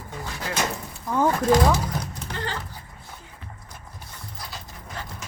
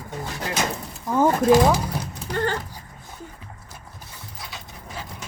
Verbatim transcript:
아, 그래요?